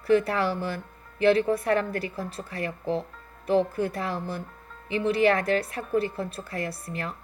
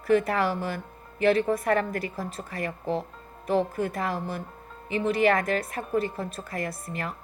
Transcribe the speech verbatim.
그 다음은 여리고 사람들이 건축하였고 또 그 다음은 이므리의 아들 삭골이 건축하였으며